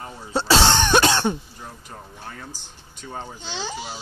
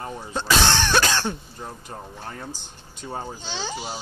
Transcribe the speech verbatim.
hours. Right? Drove to Alliance, two hours there, two hours.